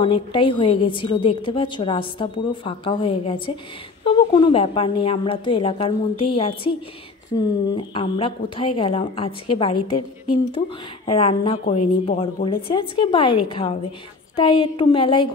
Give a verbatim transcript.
অনেকটাই হয়ে গেছিলো, দেখতে পাচ্ছ রাস্তা পুরো ফাঁকা হয়ে গেছে। তবু কোনো ব্যাপার নেই, আমরা তো এলাকার মধ্যেই আছি। আমরা কোথায় গেলাম, আজকে বাড়িতে কিন্তু রান্না করিনি, বর বলেছে আজকে বাইরে খাওয়াবে, তাই একটু মেলায়